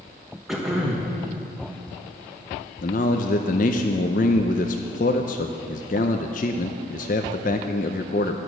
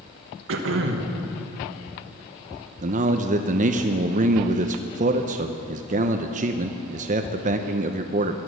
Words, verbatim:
The knowledge that the nation will ring with its plaudits of his gallant achievement is half the backing of your quarter.